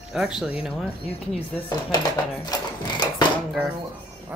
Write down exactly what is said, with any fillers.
Actually, you know what? You can use this, it'll probably be better. It's longer.